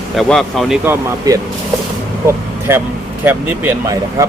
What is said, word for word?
แต่ว่าคราวนี้ก็มาเปลี่ยนพวกแคมแคมที่เปลี่ยนใหม่นะครับ